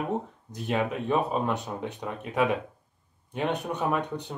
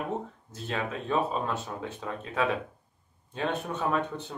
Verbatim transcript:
bu diaganda yog' almashinuvida ishtirok etadi. Yana shuni ham aytib o'tishim